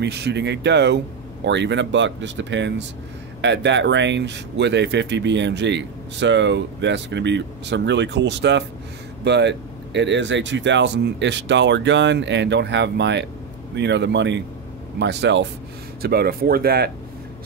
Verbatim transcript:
me shooting a doe, or even a buck, just depends, at that range with a fifty B M G. So that's going to be some really cool stuff, but it is a two thousand-ish dollar gun, and don't have my, you know, the money myself to be able to afford that.